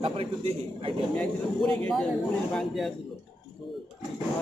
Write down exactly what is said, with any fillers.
তারপরে একটু দেখি আইডিয়া আমি একদম পুরি গেছে পুরি বানতে আসলো